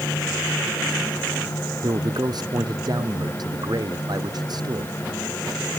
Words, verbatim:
Still, the ghost pointed downward to the grave by which it stood.